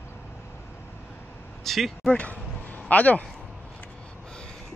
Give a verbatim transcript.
छी आ जाओ।